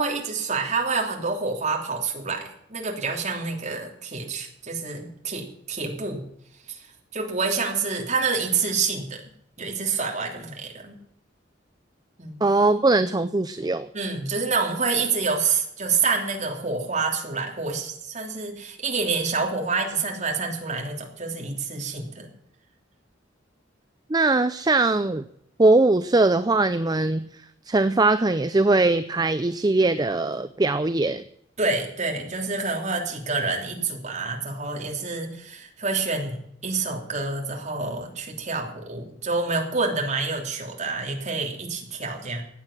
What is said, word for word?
会一直甩，它会有很多火花跑出来，那个比较像那个铁球，就是铁铁布，就不会像是它那个一次性的，就一次甩完就没了。哦，不能重复使用。嗯，就是那种会一直有就散那个火花出来，火算是一点点小火花一直散出来散出来那种，就是一次性的。那像火舞社的话，你们惩罚可能也是会排一系列的表演。对对，就是可能会有几个人一组啊，之后也是会选一首歌之后去跳舞。就我们有棍的嘛，也有球的啊，也可以一起跳这样。